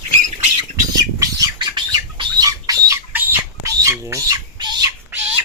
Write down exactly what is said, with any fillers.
এই যে